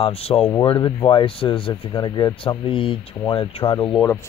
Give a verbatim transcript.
Um, so word of advice is if you're going to get something to eat, you want to try to load up